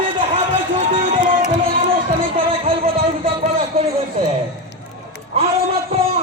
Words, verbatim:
দেখা পাইছো দুই দলৰ খেলে আনুষ্ঠানিকভাৱে খেলপথাৰৰ ভিতৰত প্ৰৱেশ কৰি গৈছে আৰু মাত্ৰ